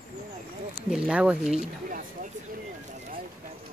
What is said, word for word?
Y el lago es divino.